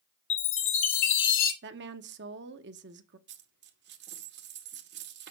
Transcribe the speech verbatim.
That man's soul is his... Gr